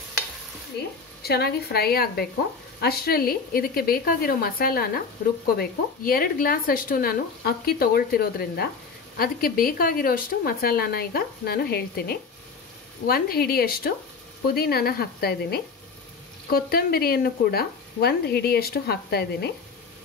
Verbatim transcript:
ಚೆನ್ನಾಗಿ ಫ್ರೈ ಆಗಬೇಕು. ಅಷ್ಟರಲ್ಲಿ ಇದಕ್ಕೆ ಬೇಕಾಗಿರೋ ಮಸಾಲಾನ ರುಬ್ಕೋಬೇಕು. ಎರಡು ಗ್ಲಾಸ್ ಅಷ್ಟು ನಾನು ಅಕ್ಕಿ ತಗೊಳ್ತಿರೋದ್ರಿಂದ ಅದಕ್ಕೆ ಬೇಕಾಗಿರೋಷ್ಟು ಮಸಾಲಾನ ಈಗ ನಾನು ಹೇಳ್ತೀನಿ. ಒಂದು ಹಿಡಿಯಷ್ಟು ಪುದೀನಾನ ಹಾಕ್ತಾ ಇದ್ದೀನಿ. ಕೊತ್ತಂಬರಿಯನ್ನು ಕೂಡ ಒಂದು ಹಿಡಿಯಷ್ಟು ಹಾಕ್ತಾ ಇದ್ದೀನಿ.